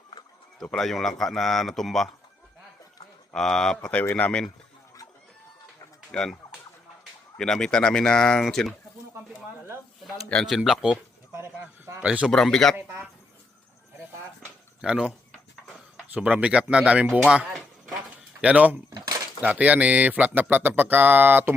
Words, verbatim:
Ito pala yung langka na natumba. Uh, patayuin namin. Yan. Ginamitan namin ng chin. Yan, chin block ko. Kasi sobrang bigat. Ano? Sobrang bigat na, daming bunga. Yan o. Dati yan eh, flat na flat na pagkatumba.